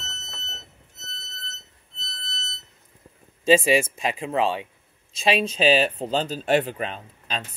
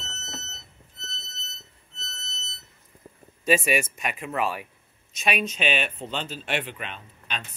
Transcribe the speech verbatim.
This is Peckham Rye. Change here for London Overground and